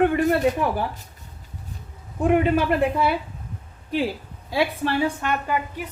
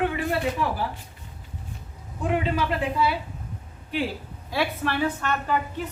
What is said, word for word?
video में देखा होगा, पूरे वीडियो में आपने देखा है कि x माइनस सात का किस